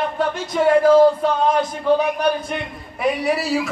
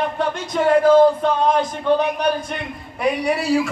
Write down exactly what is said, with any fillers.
Bir kere de olsa aşık olanlar için elleri yukarı.